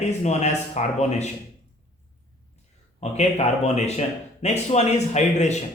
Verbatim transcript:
is known as carbonation. Okay, carbonation. Next one is hydration.